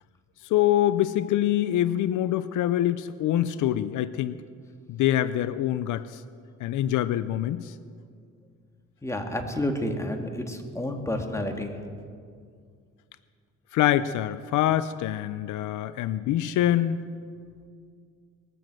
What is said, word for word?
So basically, every mode of travel its own story. I think they have their own guts and enjoyable moments. Yeah, absolutely, and its own personality. Flights are fast and uh, ambition.